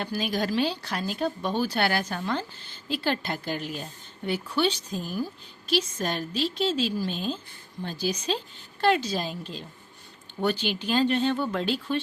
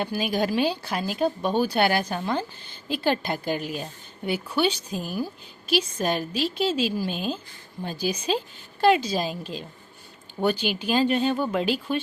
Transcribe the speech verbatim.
अपने घर में खाने का बहुत सारा सामान इकट्ठा कर लिया। वे खुश थीं कि सर्दी के दिन में मज़े से कट जाएंगे। वो चींटियाँ जो हैं वो बड़ी खुश